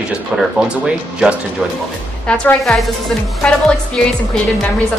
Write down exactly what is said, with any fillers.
We just put our phones away just to enjoy the moment. That's right, guys. This was an incredible experience and created memories that